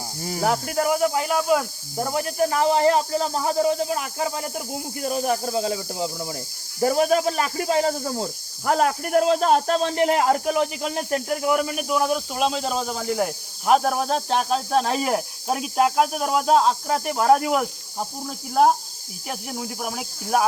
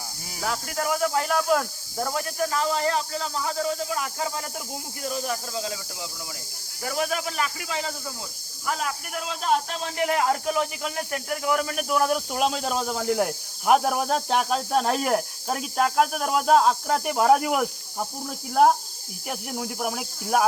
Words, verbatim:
लाकडी दरवाजा पाहिला आपण, दरवाजाचं नाव आहे आपल्याला महादरवाजा, पण आकार पाहिला तर गोमुखी दरवाजा आकार बघायला भेटतो बाबांप्रमाणे. दरवाजा आपण लाकडी पाहिला समोर, हा लाकडी दरवाजा आता बांधलेला आहे. आर्किओलॉजिकलने सेंट्रल गव्हर्नमेंटने दोन हजार सोळा मध्ये दरवाजा बांधलेला आहे. हा दरवाजा त्या काळचा नाही आहे, कारण की त्या काळचा दरवाजा अकरा ते बारा दिवस हा पूर्ण किल्ला इतिहासाच्या नोंदीप्रमाणे किल्ला